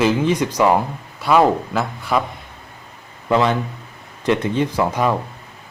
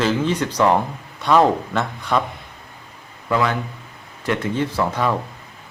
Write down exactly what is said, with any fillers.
ถึงยี่สิบสองเท่านะครับประมาณเจ็ดถึงยี่สิบสองเท่า